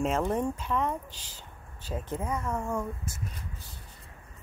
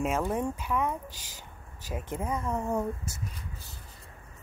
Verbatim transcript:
melon patch. Check it out.